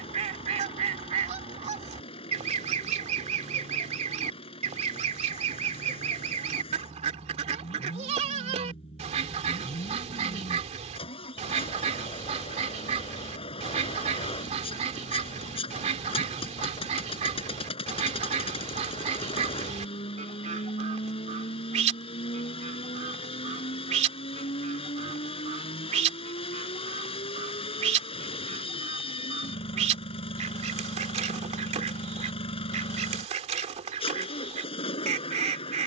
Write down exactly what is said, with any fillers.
(no speech)